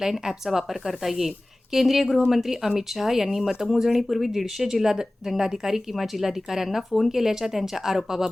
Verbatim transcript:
Helpline ॲपचा वापर करता येईल. केंद्रीय गृहमंत्री अमित शहा यांनी मतमोजणीपूर्वी दीडशे जिल्हा दंडाधिकारी किंवा जिल्हाधिकाऱ्यांना फोन केल्याच्या त्यांच्या आरोपाबाबत